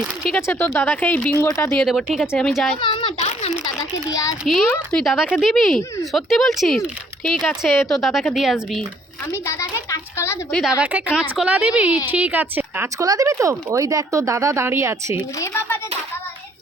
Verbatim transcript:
ঠিক আছে, তোর দাদাকে এই বিঙ্গোটা দিয়ে দেবো। ঠিক আছে, আমি যাই। কি তুই দাদাকে দিবি? সত্যি বলছিস? ঠিক আছে, তোর দাদাকে দিয়ে আসবি। আমি দাদাকে কাঁচকলা দেব। তুই দাদাকে কাঁচকলা দিবি? ঠিক আছে, কাঁচকলা দিবি তো? ওই দেখ তোর দাদা দাঁড়িয়ে আছে।